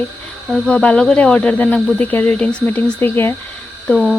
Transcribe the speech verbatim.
ভালো করে অর্ডার দেন লাগবো দিকে রেটিংস মিটিংস দিকে তো